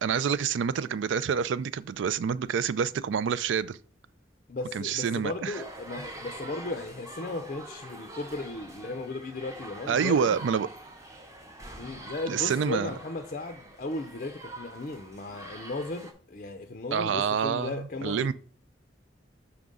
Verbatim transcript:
انا عايز اقول لك السينمات اللي كان بيتعرض فيها الافلام دي كانت بتبقى سينمات بكراسي بلاستيك ومعموله في شاده. ما بس كانش بس سينما. برضو ما بس برضو يعني هي السينما ما كانتش بالكبر اللي هي موجوده بيه دلوقتي زمان برضو. ايوه، ما انا بق... مم. زائد بص اتفرج على السينما. محمد سعد اول بدايته كانت مع مين؟ مع الناظر. يعني في الناظر بص الفيلم ده اه كام واحد الليمبي.